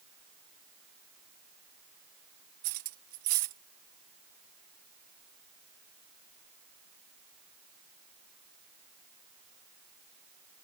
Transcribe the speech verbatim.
(no speech)